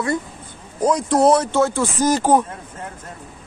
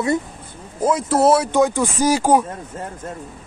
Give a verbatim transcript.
oito oito oito cinco zero zero zero um.